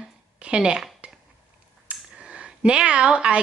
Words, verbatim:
connect. Now I